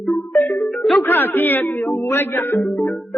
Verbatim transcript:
ဒုက္ခဆင်းရဲတွေငိုလိုက်ကြ